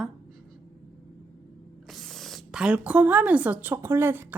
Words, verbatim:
달콤하면서 초콜릿